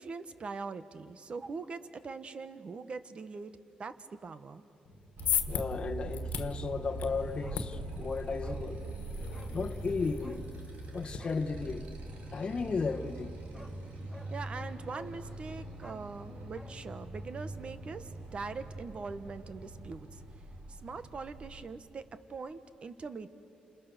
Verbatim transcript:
influence priority. So, who gets attention, who gets delayed, that's the power. Yeah, and the influence over the priority is monetizable, not illegally, but strategically. Timing is everything. Yeah, and one mistake uh, which uh, beginners make is direct involvement in disputes. Smart politicians they appoint intermediaries